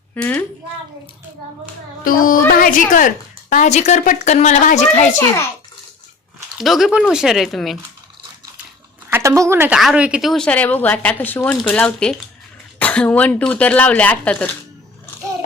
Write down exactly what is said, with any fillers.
हम्म तू भाजी कर, भाजी कर पटकन, मला भाजी खायची. दोघे पण हुशार आहे तुम्ही. आता बघू नका आरोही किती हुशार आहे, बघू आता कशी वन टू लावते. वन टू तर लावले आता तर.